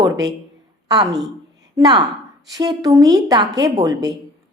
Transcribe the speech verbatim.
করবে? আমি। না, সে তুমি তাকে বলবে।